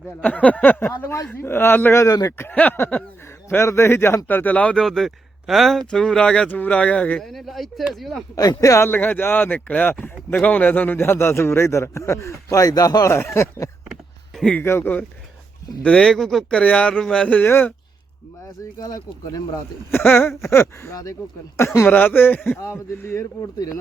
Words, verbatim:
ਆਲੂਆਂ ਚੋਂ ਨਿਕਲਿਆ ਫਿਰਦੇ ਹੀ ਜੰਤਰ ਚਲਾਓ ਦੇ ਉਹਦੇ ਹੈਂ ਸੂਰ ਆ ਗਿਆ ਸੂਰ ਆ ਗਿਆ ਇੱਥੇ ਆਲੂਆਂ ਚ ਆ ਨਿਕਲਿਆ ਦਿਖਾਉਣੇ ਤੁਹਾਨੂੰ ਜਾਂਦਾ ਸੂਰ ਇੱਧਰ ਭਜਦਾ ਹੌਲਾ ਠੀਕ ਆ ਦੇ ਕੋ ਕੁੱਕਰ ਯਾਰ ਨੂੰ ਮੈਸੇਜ ਮੈਸੇਜ ਕਾਹਦਾ ਕੁੱਕਰ ਨੇ ਮਰਾਤੇ ਮਰਾਤੇ ਕੁੱਕਰ ਮਰਾਤੇ ਆਪ ਦਿੱਲੀ ਏਅਰਪੋਰਟ ਤੇ